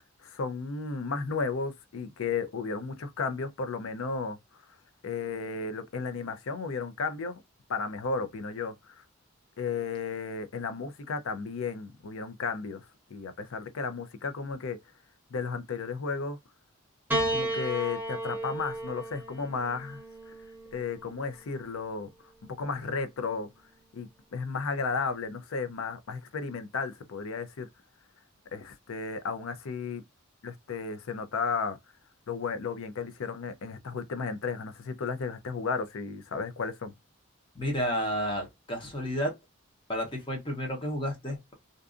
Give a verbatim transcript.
son más nuevos y que hubieron muchos cambios, por lo menos eh, lo- en la animación hubieron cambios para mejor, opino yo. Eh, en la música también hubieron cambios. Y a pesar de que la música como que de los anteriores juegos como que te atrapa más, no lo sé, es como más, eh, ¿cómo decirlo? Un poco más retro y es más agradable, no sé, es más, más experimental, se podría decir. Este, aún así, este, se nota lo, bue- lo bien que lo hicieron en, en estas últimas entregas. No sé si tú las llegaste a jugar o si sabes cuáles son. Mira, casualidad, para ti fue el primero que jugaste.